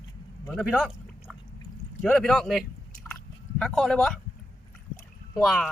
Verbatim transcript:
เหมือนนะพี่น้องเยอะเลยพี่น้องนี่หักคอเลยวะว้า